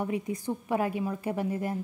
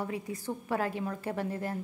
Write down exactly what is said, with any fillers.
ಯಾವ ರೀತಿ ಸೂಪರ್ ಆಗಿ ಮೊಳಕೆ ಬಂದಿದೆ ಅಂತ